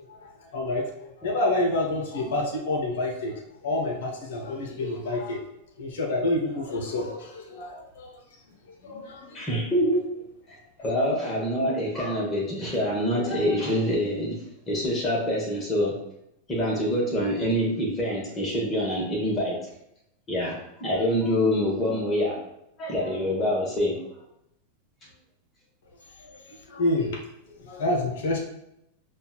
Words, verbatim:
All right. Never have I ever gone to a party uninvited. All my parties have always been invited. In short, I don't even go for some. Well, I'm not a kind of a social. I'm not a a, a social person. So if I'm to go to an any event, it should be on an invite. Yeah, I don't do mugomuya that the Yoruba will say. Hmm. That's interesting.